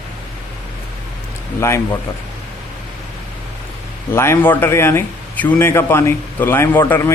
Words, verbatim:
Lime water. Lime water यानी चूने का पानी। तो लाइम वाटर में